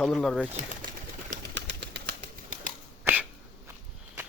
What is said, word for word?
Alırlar belki.